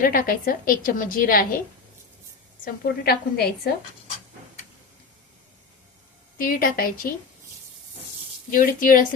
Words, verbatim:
जिरं टाकायचं, एक चम्मच जिरं आहे संपूर्ण टाकून द्यायचं. तीळ टाकायची, जेवढी तीळ असेल